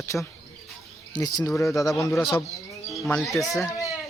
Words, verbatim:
আচ্ছা নিশ্চিন্তপুরে দাদা বন্ধুরা সব মাল নিতে এসছে।